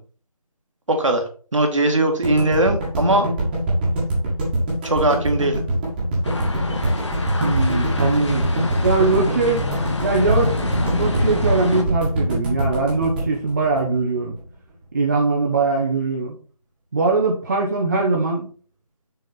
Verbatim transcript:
O kadar. Node.js'i yoksa indirelim ama çok hakim değilim. Yani Node.js, yani Node.js'i öğrenmeyi tavsiye ederim. Yani ben Node.js'i bayağı görüyorum. İlanlarını bayağı görüyorum. Bu arada Python her zaman